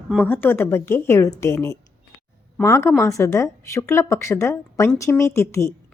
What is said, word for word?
ಮಹತ್ವದ ಬಗ್ಗೆ ಹೇಳುತ್ತೇನೆ. ಮಾಘ ಮಾಸದ ಶುಕ್ಲ ಪಕ್ಷದ ಪಂಚಮಿ ತಿಥಿ